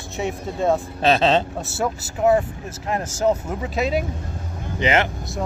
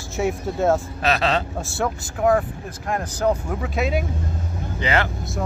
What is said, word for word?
chafed to death. Uh-huh. A silk scarf is kind of self-lubricating. Yeah. So